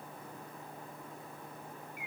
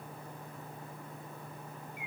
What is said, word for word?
(no speech)